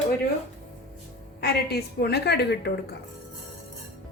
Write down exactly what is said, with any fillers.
ഒരു അര ടീസ്പൂണ് കടുക് ഇട്ട് കൊടുക്കാം.